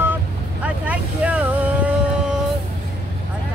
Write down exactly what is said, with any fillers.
Thank you.